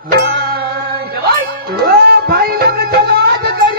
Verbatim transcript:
हाँ, ओ भाई लोग चलो आज